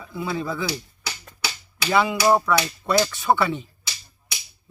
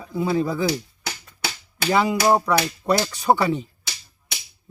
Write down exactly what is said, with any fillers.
wngmani bagui yang bo prai koyek sokani